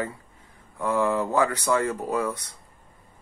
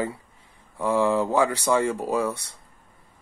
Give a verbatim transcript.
uh, water-soluble oils.